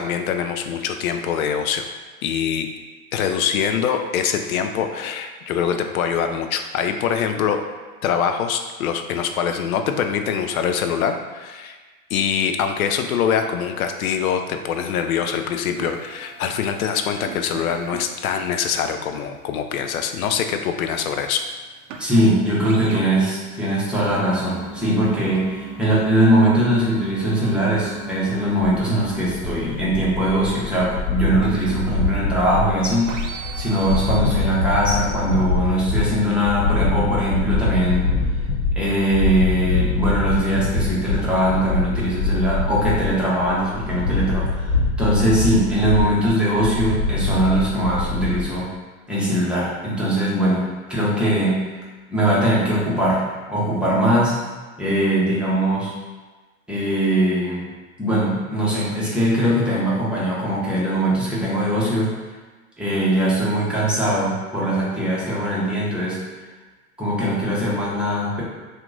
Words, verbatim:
también tenemos mucho tiempo de ocio y reduciendo ese tiempo yo creo que te puede ayudar mucho. Hay, por ejemplo, trabajos los, en los cuales no te permiten usar el celular y aunque eso tú lo veas como un castigo, te pones nervioso al principio, al final te das cuenta que el celular no es tan necesario como, como piensas. No sé qué tú opinas sobre eso. Sí, yo creo que tienes, tienes toda la razón. Sí, porque en, en los momentos en los que utilizo el celular es, es en los momentos en los que estoy en tiempo de ocio. O sea, yo no lo utilizo, por ejemplo, en el trabajo y así, sino es cuando estoy en la casa, cuando no estoy haciendo nada. Por ejemplo, por ejemplo también, eh, bueno, los días que estoy teletrabajando también utilizo el celular, o que teletrabajo, porque no teletrabajo. Entonces, sí, en los momentos de ocio son los que más utilizo el celular. Entonces, bueno, creo que me va a tener que ocupar, ocupar más, eh, digamos, eh, bueno, no sé, es que creo que también me ha acompañado como que en los momentos que tengo de ocio, eh, ya estoy muy cansado por las actividades que hago en el día, entonces como que no quiero hacer más nada.